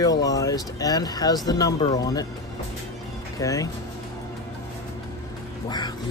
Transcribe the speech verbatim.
Serialized and has the number on it. Okay. Wow.